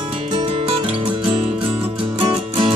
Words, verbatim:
(no speech)